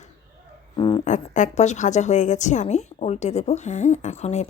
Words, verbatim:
এক এক পাশ ভাজা হয়ে গেছে, আমি উল্টে দেব। হ্যাঁ, এখন এই